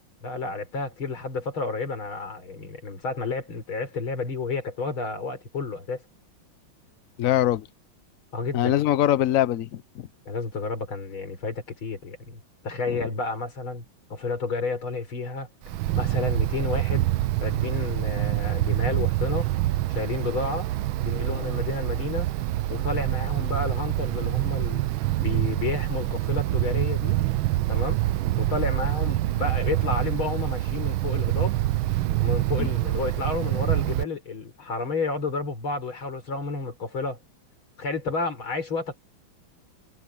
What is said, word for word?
لا لا، لعبتها كتير لحد فتره قريبه. انا يعني من ساعه ما لعبت عرفت اللعبه دي، وهي كانت واخده وقتي كله اساسا. لا يا راجل، اه انا جدا. لازم اجرب اللعبة دي. يعني لازم تجربها، كان يعني فايدك كتير يعني. تخيل بقى مثلا قافله تجاريه طالع فيها مثلا مئتين واحد راكبين آه، جمال وحصنة، شايلين بضاعه بينقلوها من مدينه لمدينه، وطالع معاهم بقى الهانترز اللي هم ال- بي- بيحموا القافله التجاريه دي. تمام. وطالع معاهم بقى، بيطلع عليهم بقى هم ماشيين من فوق الهضاب، من فوق ال- من هو يطلعوا من ورا الجبال الحراميه، يقعدوا يضربوا في بعض ويحاولوا يسرقوا منهم القافله. تخيل انت بقى عايش وقتك